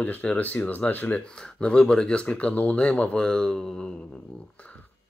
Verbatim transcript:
Сегодняшней России назначили на выборы несколько ноунеймов,